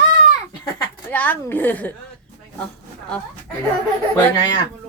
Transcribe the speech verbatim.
ยังเอาเอาเป็นไงอ่ะ